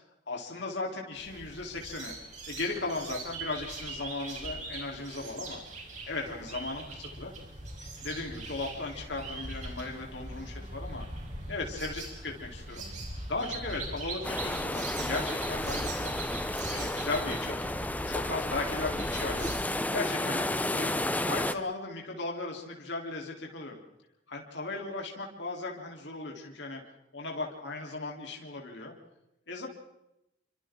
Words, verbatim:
Aslında zaten işin yüzde sekseni. E geri kalan zaten birazcık sizin zamanınıza, enerjinize bağlı ama evet hani zamanım kısıtlı. Dediğim gibi dolaptan çıkardığım bir hani marine dondurulmuş et var ama evet sebze tüketmek istiyorum. Daha çok evet havalı gerçekten güzel bir içerik. Çok fazla belki bir içerik. Gerçekten. Aynı zamanda da mikrodalga arasında güzel bir lezzet yakalıyorum. Hani tavayla uğraşmak bazen hani zor oluyor çünkü hani ona bak aynı zamanda işim olabiliyor. E